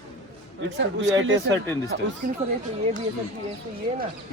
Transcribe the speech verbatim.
It should be at a certain distance. उसके लिए sir ये भी है सर ये ना